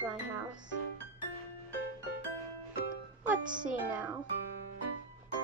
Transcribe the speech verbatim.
my house. Let's see now.